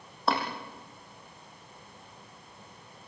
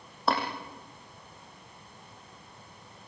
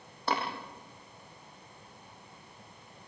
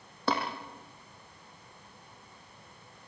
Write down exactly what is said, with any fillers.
(no speech)